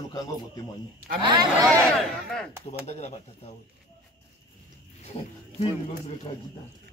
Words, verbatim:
Lukango vous témoigner. Amen. Amen.